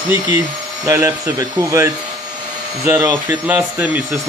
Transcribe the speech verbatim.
Niki najlepsze, Kuwait zero piętnaście i szesnaście.